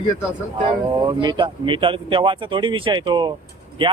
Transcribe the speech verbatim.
घेत असेल metre metre तेव्हाचा थोडी विषय तो